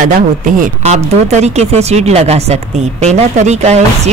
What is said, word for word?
ज्यादा होते हैं। आप दो तरीके से सीड लगा सकते हैं। पहला तरीका है